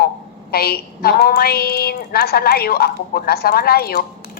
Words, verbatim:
Kay kamo may nasa layo, ako po nasa malayo.